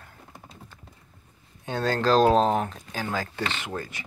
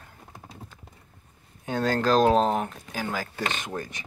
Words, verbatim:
and then go along and make this switch.